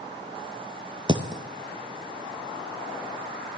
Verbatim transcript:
(no speech)